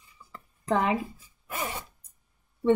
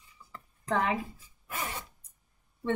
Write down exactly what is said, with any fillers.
bag.